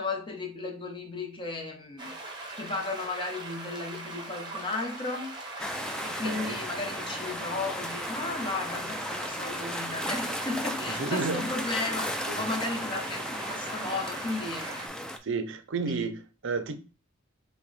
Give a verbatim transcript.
A volte leggo libri che, che parlano magari della vita di qualcun altro, quindi magari ci ritrovo e dico no, no, ma non è un problema, o magari la penso in questo modo, quindi... Sì, quindi eh, ti